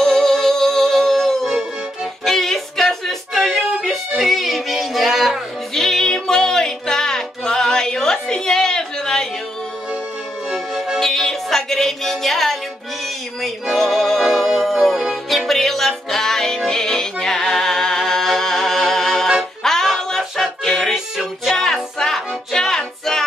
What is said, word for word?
И скажи, что любишь ты меня зимой такою снежною. И согрей меня, любимый мой, и приласкай меня. А лошадки рысью мчатся, мчатся.